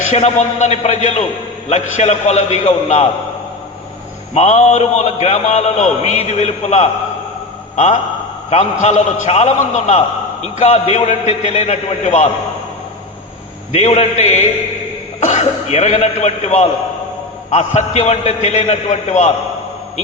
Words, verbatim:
రక్షణ పొందని ప్రజలు లక్షల కొలదిగా ఉన్నారు. మారుమూల గ్రామాలలో, వీధి వెలుపుల ప్రాంతాలలో చాలామంది ఉన్నారు. ఇంకా దేవుడంటే తెలియనటువంటి వారు, దేవుడంటే ఎరగనటువంటి వారు, ఆ సత్యం అంటే తెలియనటువంటి వారు.